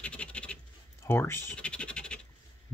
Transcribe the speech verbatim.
horse,